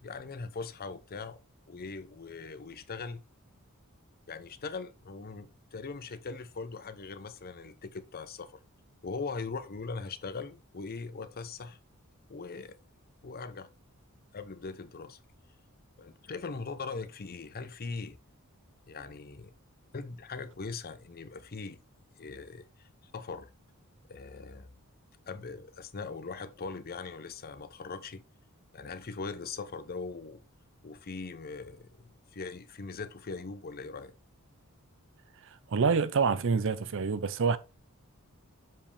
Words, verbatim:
يعني منها فُسحة وبتاع وإيه، و ويشتغل، يعني يشتغل م تقريبًا مش هيكلّف والده حاجة غير مثلًا التيكت بتاع السفر، وهو هيروح بيقول أنا هاشتغل وإيه، وأتفسّح و وأرجع قبل بداية الدراسة. فأنت شايف الموضوع ده رأيك فيه إيه؟ هل في يعني هل دي حاجة كويسة إن يبقى في آآ سفر آآ قب أثناء والواحد طالب يعني ولسه ما اتخرّجش؟ يعني هل في فوايد للسفر ده و وفي م في عي في ميزات وفي عيوب والّا إيه رأيك؟ والله طبعًا في ميزات وفي عيوب، بس هو